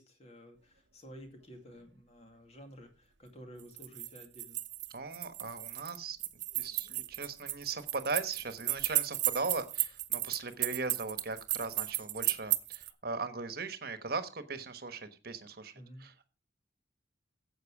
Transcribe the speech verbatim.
свои какие-то жанры, которые вы слушаете отдельно? Ну, а у нас, если честно, не совпадает сейчас. Изначально совпадало, но после переезда вот я как раз начал больше э, англоязычную и казахскую песню слушать, песню слушать. Мгм.